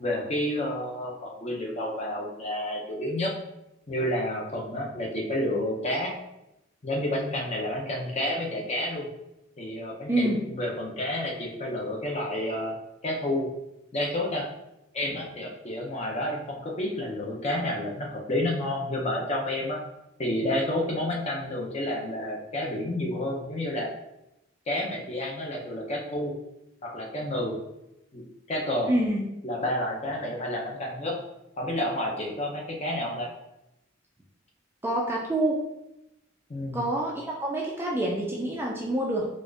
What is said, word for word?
Về cái, ơ, phần nguyên liệu đầu vào là chủ yếu nhất, như là phần á là chị phải lựa cá, giống như bánh căn này là bánh canh cá với chả cá luôn, thì, ờ, bánh canh Ừm. về phần cá là chị phải lựa cái loại, ờ, cá thu. Đa số nha, em á thì chị ở ngoài đó em không có biết là lựa cá nào là nó hợp lý, nó ngon, nhưng mà ở trong em á, thì đa số cái món bánh canh thường sẽ làm là cá biển nhiều hơn, giống như là cá mà chị ăn á là thường là cá thu hoặc là cá ngừ, ừm, cá cod Ừm. là ba loại cá mà em hay làm bánh canh nhất. Hông biết là ở ngoài chị có mấy cái cá này hông ta? Có cá thu. Ừm. Có, ý là có mấy cái cá biển thì chị nghĩ là chị mua được.